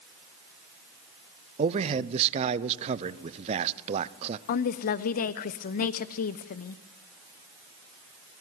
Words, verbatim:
Overhead, the sky was covered with vast black clouds. On this lovely day, Crystal, nature pleads for me.